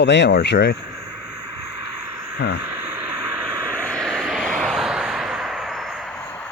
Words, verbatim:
the antlers, right? Huh.